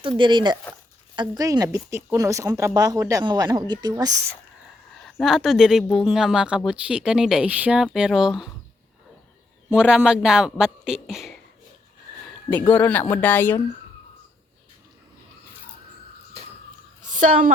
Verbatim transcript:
to diri na agay nabitik ko no sa kong trabaho da nga wa na ko gitiwas. Na ato diri bunga mga kabutsi kani dai siya pero mura mag na bati. Di goro na mo dayon. Sama